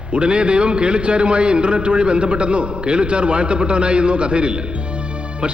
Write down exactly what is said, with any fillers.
ഉടനെ ദൈവം കേളുച്ചാരുമായി ഇന്റർനെറ്റ് വഴി ബന്ധപ്പെട്ടെന്നോ കേളുച്ചാർ വാഴ്ത്തപ്പെട്ടവനായി എന്നോ കഥയിലില്ല.